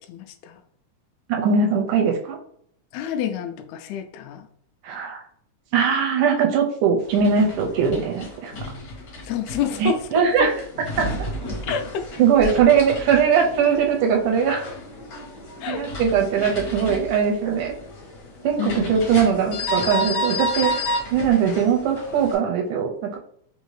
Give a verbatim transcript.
きました。あ、ごめんなさい、おかいですか？カーディガンとかセーター。ああ、なんかちょっと大きめのやつを着るみたいなやつですか？そうそうそうそう。すごい、それ、それが通じるっていうか、それが。流行ってたって、なんかすごい、あれですよね。全国共通なのかわかんないですけど、私、なんで地元福岡なんですよ。なんか